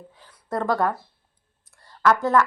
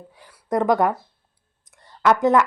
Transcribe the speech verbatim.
तर बघा आपल्याला